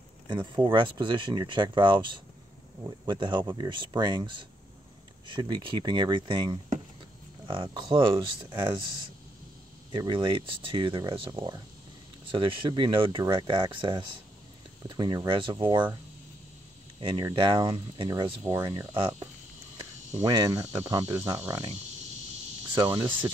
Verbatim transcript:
In the full rest position, your check valves, with the help of your springs, should be keeping everything uh, closed as it relates to the reservoir. So there should be no direct access between your reservoir and your down and your reservoir and your up when the pump is not running. So in this situation,